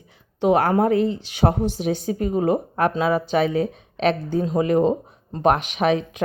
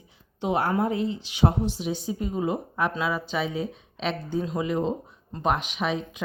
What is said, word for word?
তো আমার এই সহজ রেসিপিগুলো আপনারা চাইলে একদিন হলেও বাসায়